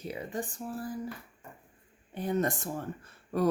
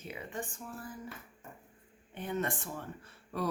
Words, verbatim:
Here, this one and this one. Ooh.